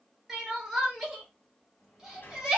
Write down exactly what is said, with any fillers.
They don't love me. They